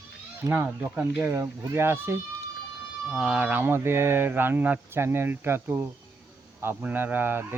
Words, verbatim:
না, দোকান দিয়ে ঘুরে আসি। আর আমাদের রান্নার চ্যানেলটা তো আপনারা